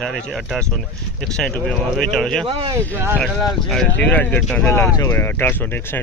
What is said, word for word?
સારી છે અઢારસો ને એકસાઠ રૂપિયામાં વેચાણો છે શિવરાજગઢના દલાલ છે ભાઈ અઢારસો ને એકસાઠ